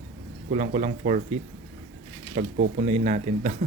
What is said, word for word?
Kulang-kulang four feet. Pagpupunuin natin to.